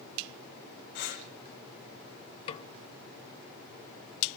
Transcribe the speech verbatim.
(no speech)